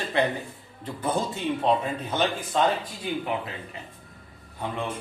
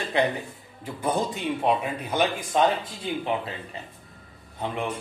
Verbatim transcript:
पहले जो बहुत ही इम्पोर्टेंट है, हालांकि सारी चीज़ इम्पोर्टेंट है, हम लोग